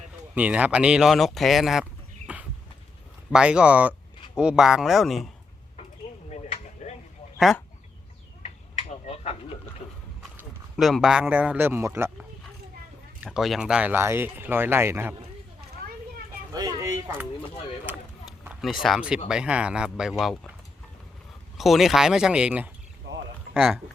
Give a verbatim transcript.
นี่นะครับอันนี้ล้อนกแท้นะครับใบก็โอ้บางแล้วนี่ฮะเริ่มบางแล้วเริ่มหมดละก็ยังได้หลายร้อยไร่นะครับนี่สามสิบใบห้านะครับใบวาวคู่นี้ขายไหมช่างเอกเนี่ยอ่า